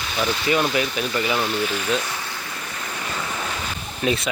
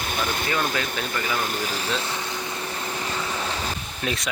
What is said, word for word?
ஒரு தீவன பயிர் தனி பயிரெலாம் வந்து இருக்குது இன்றைக்கி